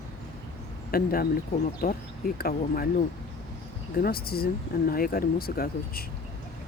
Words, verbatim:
እንደ አምልኮ መቁጠር ይቃወማሉ። ግኖስቲዝም እና የቀድሞ ስጋቶች